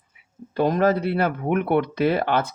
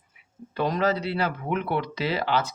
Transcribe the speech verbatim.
তোমরা যদি না ভুল করতে আজ